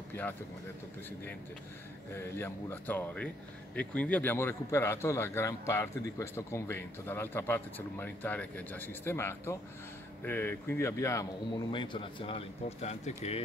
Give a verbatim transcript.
scoppiato, come ha detto il Presidente, eh, gli ambulatori, e quindi abbiamo recuperato la gran parte di questo convento. Dall'altra parte c'è l'umanitaria che è già sistemato, eh, quindi abbiamo un monumento nazionale importante che